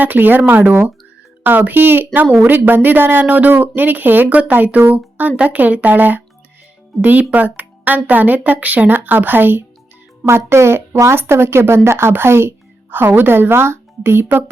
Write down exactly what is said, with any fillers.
Clear ಮಾಡು. ಅಭಿ ನಮ್ಮ ಊರಿಗೆ ಬಂದಿದ್ದಾನೆ ಅನ್ನೋದು ನಿನಗೆ ಹೇಗೆ ಗೊತ್ತಾಯ್ತು ಅಂತ ಕೇಳ್ತಾಳೆ. ದೀಪಕ್ ಅಂತಾನೆ ತಕ್ಷಣ ಅಭಯ್. ಮತ್ತೆ ವಾಸ್ತವಕ್ಕೆ ಬಂದ ಅಭಯ್, ಹೌದಲ್ವಾ, ದೀಪಕ್